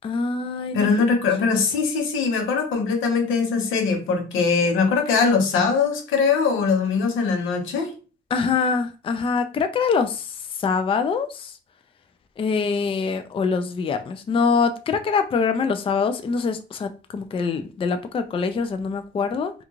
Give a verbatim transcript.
Ay, no Pero no recuerdo, pero pucha. sí, sí, sí, me acuerdo completamente de esa serie porque me acuerdo que era los sábados, creo, o los domingos en la noche. Ajá, ajá, creo que eran los sábados eh, o los viernes. No, creo que era programa los sábados. Entonces, o sea, como que el- de la época del colegio, o sea, no me acuerdo.